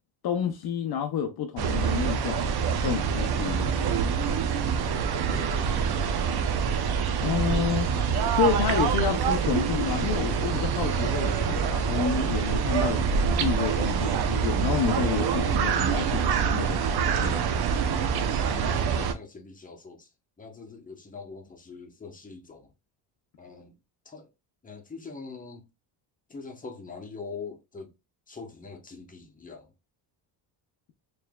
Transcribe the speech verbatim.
东西，然后会有不同的嗯，所以它也是要吃全素吗？因为我我比较好奇这个，然后也看到有地位的然后你这个那个钱币销售，那这是游戏当中它是算是一种，嗯，它嗯就像就像超级马里奥的收集那个金币一样。